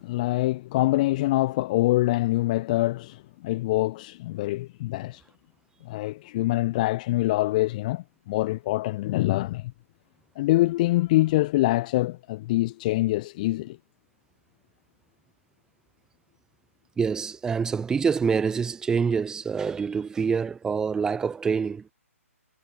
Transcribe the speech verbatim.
Like combination of old and new methods, it works very best. Like human interaction will always, you know, more important in the learning. And do you think teachers will accept uh, these changes easily? Yes, and some teachers may resist changes uh, due to fear or lack of training.